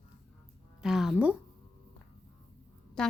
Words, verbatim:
나무?